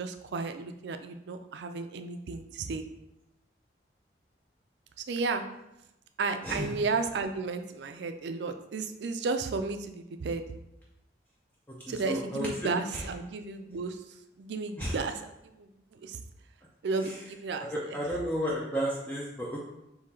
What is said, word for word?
just quiet looking at you, not having anything to say. So yeah, I I rehearse arguments in my head a lot. It's it's just for me to be prepared. Okay, So that if you so I give would me say glass, I'll give you ghost. Give me glass, I'll give you ghost. I love give me I that. don't, I don't know what the best is, but